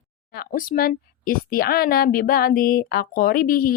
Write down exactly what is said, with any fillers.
Usman isti'ana bi ba'di aqaribihi